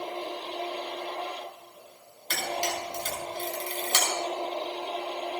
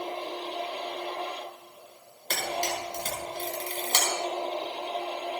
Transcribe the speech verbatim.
(no speech)